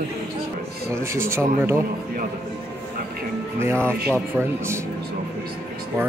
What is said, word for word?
So this is Tom Riddle in the Half Blood Prince.